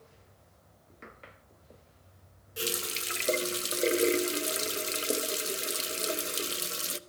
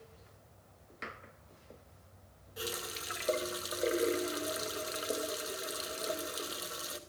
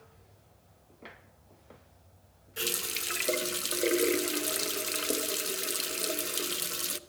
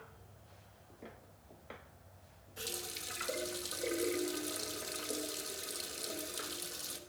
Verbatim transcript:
(no speech)